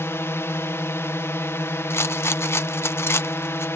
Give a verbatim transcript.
(no speech)